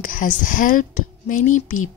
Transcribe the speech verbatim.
has helped many people.